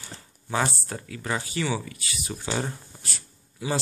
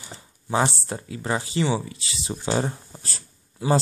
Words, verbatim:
Master Ibrahimović, super.